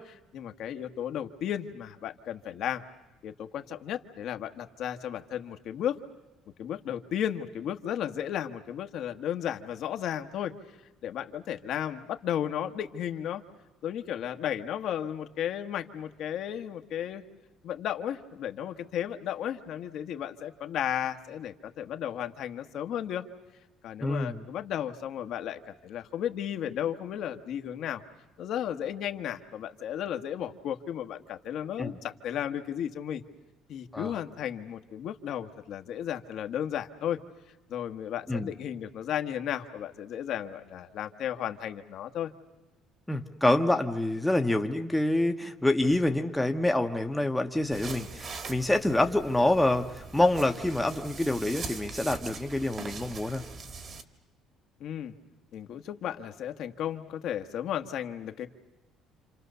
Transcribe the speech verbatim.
Nhưng mà cái yếu tố đầu tiên mà bạn cần phải làm, yếu tố quan trọng nhất đấy là bạn đặt ra cho bản thân một cái bước, một cái bước đầu tiên, một cái bước rất là dễ làm, một cái bước thật là đơn giản và rõ ràng thôi, để bạn có thể làm, bắt đầu nó, định hình nó, giống như kiểu là đẩy nó vào một cái mạch, một cái một cái vận động ấy, đẩy nó vào cái thế vận động ấy, làm như thế thì bạn sẽ có đà, sẽ để có thể bắt đầu hoàn thành nó sớm hơn được. Còn nếu mà cứ Ừm, bắt đầu xong rồi bạn lại cảm thấy là không biết đi về đâu, không biết là đi hướng nào, nó rất là dễ nhanh nản và bạn sẽ rất là dễ bỏ cuộc khi mà bạn cảm thấy là nó ừm, chẳng thể làm được cái gì cho mình. Thì cứ ờ, hoàn thành một cái bước đầu thật là dễ dàng, thật là đơn giản thôi, rồi m bạn sẽ ừm, định hình được nó ra như thế nào và bạn sẽ dễ dàng, gọi là, làm theo, hoàn thành được nó thôi. ừm. Cảm ơn bạn vì rất là nhiều về những cái gợi ý và những cái mẹo ngày hôm nay mà bạn chia sẻ cho mình. Mình sẽ thử áp dụng nó và mong là khi mà áp dụng những cái điều đấy á, thì mình sẽ đạt được những cái điều mà mình mong muốn ha. Ừm, mình cũng chúc bạn là sẽ thành công, có thể sớm hoàn thành được cái